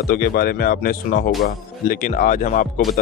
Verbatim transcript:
बातों के बारे में आपने सुना होगा, लेकिन आज हम आपको बता